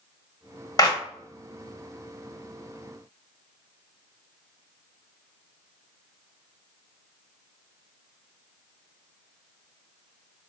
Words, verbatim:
(no speech)